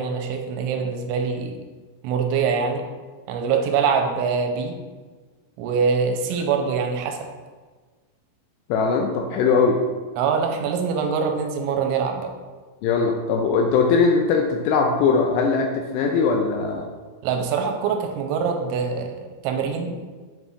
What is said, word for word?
أنا شايف إن هي بالنسبة لي مرضية يعني. أنا دلوقتي بلعب بي وسي برضو يعني حسب. فعلا؟ طب حلو قوي. اه لا احنا لازم نبقى نجرب ننزل مرة نلعب بقى. يلا. طب انت قلت لي انت كنت بتلعب كوره، هل لعبت في نادي ولا؟ لا بصراحة الكورة كانت مجرد آه، تمرين